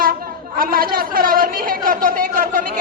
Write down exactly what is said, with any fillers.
माझ्या स्तरावर मी हे करतो ते करतो मी